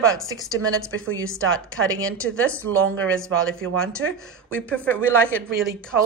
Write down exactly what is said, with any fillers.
about sixty minutes before you start cutting into this, longer as well if you want to. We prefer, we like it really cold.